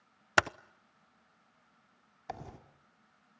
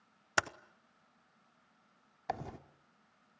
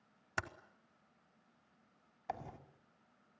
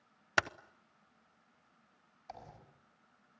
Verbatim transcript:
(no speech)